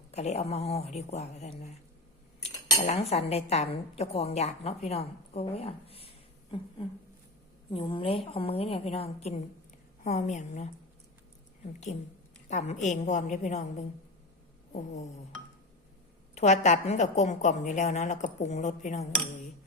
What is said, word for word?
ก็เลยเอามาห่อดีกว่าท่านนะกำลังสันได้ตามเจ้าของอยากเนาะพี่น้องโอ้ยอ่ะหยุ่มเลยเอามือเนี่ยพี่น้องกินห่อเมี่ยงเนาะน้ำจิ้มตำเองพร้อมเลยพี่น้องดึงโอ้ถั่วตัดมันก็กลมกล่อมอยู่แล้วนะแล้วก็ปรุงรสพี่น้องเอ้ย